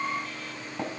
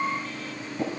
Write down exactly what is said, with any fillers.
(no speech)